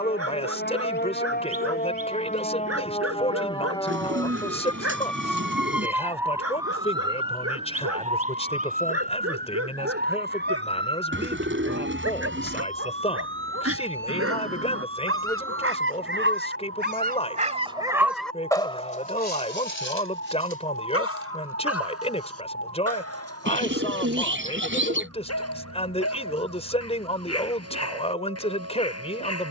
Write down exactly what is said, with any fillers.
followed by a steady brisk gale that carried us at least forty knots an hour for six months. They have but one finger upon each hand with which they perform everything in as perfect a manner as we do, who have four besides the thumb. Exceedingly, I began to think it was impossible for me to escape with my life. But, recovering a little, I once more looked down upon the earth, when, to my inexpressible joy, I saw Margate at a little distance, and the eagle descending on the old tower whence it had carried me on the